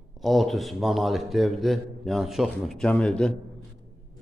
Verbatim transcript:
altı manatlı evdir. Yəni çox möhkəm evdir.